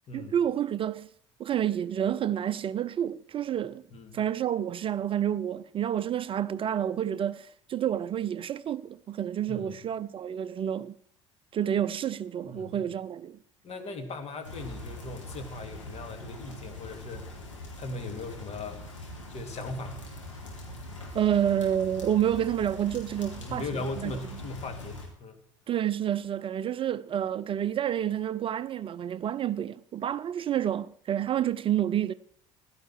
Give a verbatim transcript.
因为因为嗯我会觉得，我感觉也人很难闲得住，就是反正嗯至少我是这样的，我感觉我你让我真的啥也不干了，我会觉得这对我来说也是痛苦的，我可能就是我需嗯要找一个就是那种就得有事情做的，我会有嗯，这样的感觉。那那你爸妈对你就是这种计划有什么样的这个意见，或者是他们有没有什么这个想法？呃，我没有跟他们聊过这这个你没有话题吧，聊过这么我感觉。这么话题？嗯对，是的，是的，感觉就是呃，感觉一代人有一代人的观念吧，感觉观念不一样。我爸妈就是那种感觉他们就挺努力的，